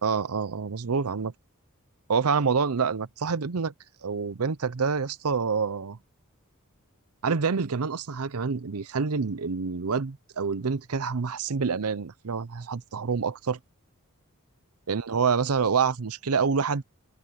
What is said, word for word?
اه اه اه مظبوط عامة. هو فعلا موضوع لا انك تصاحب ابنك او بنتك ده يا اسطى، عارف بيعمل كمان اصلا حاجه كمان، بيخلي ال- الواد او البنت كده هم حاسين بالامان، اللي هو حد في ظهرهم اكتر. لان هو مثلا لو وقع في مشكله اول واحد